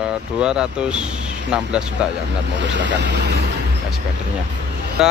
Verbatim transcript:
dua ratus enam belas juta ya, minat monggo silakan Expadernya.